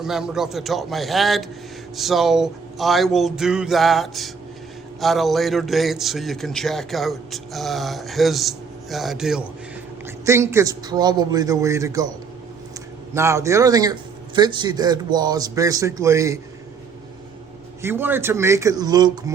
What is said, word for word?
remember it off the top of my head, so I will do that at a later date so you can check out uh, his uh, deal. I think it's probably the way to go. Now, the other thing that Fitzy did was basically he wanted to make it look more